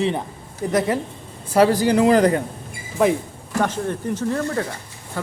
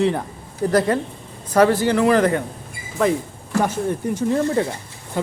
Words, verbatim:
না। এ দেখেন সার্ভিসিংয়ের নমুনা দেখেন ভাই, চারশো তিনশো নিরানব্বই টাকা।